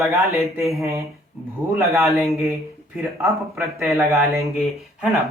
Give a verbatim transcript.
लगा लेते हैं, भू लगा लेंगे, फिर अप प्रत्यय लगा लेंगे, है ना।